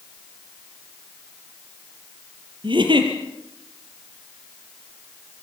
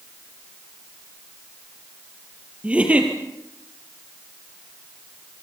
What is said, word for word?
(no speech)